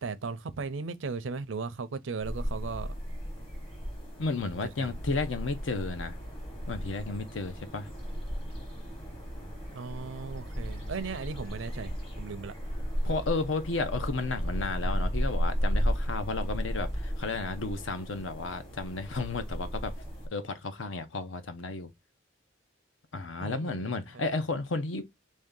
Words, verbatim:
แต่ตอนเข้าไปนี่ไม่เจอใช่ไหมหรือว่าเขาก็เจอแล้วก็เขาก็เหมือนเหมือนว่ายังทีแรกยังไม่เจอนะเหมือนทีแรกยังไม่เจอใช่ปะอ๋อโอเคเอ้ยเนี่ยอันนี้ผมไม่แน่ใจผมลืมไปละเพราะเออเพราะว่าพี่อ่ะคือมันหนังมันนานแล้วเนาะพี่ก็บอกว่าจำได้คร่าวๆเพราะเราก็ไม่ได้แบบเขาเรียกนะดูซ้ำจนแบบว่าจำได้ทั้งหมดแต่ว่าก็แบบเออพอดคร่าวๆเนี่ยพอพอจำได้อยู่อ่าแล้วเหมือนเหมือนไอไอคนคนที่